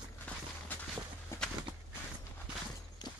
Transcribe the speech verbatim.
(no speech)